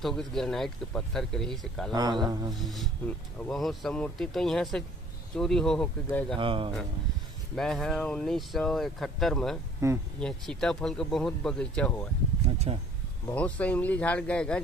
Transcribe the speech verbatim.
हो गई ग्रेनाइट के पत्थर के रही से काला हाँ, वाला हाँ, हाँ, वह सब मूर्ति तो यहाँ से चोरी हो हो के गएगा। हाँ, मैं हाँ उन्नीस सौ इकहत्तर में यहाँ सीताफल का बहुत बगीचा हुआ है। अच्छा, बहुत सा इमली झाड़ गएगा।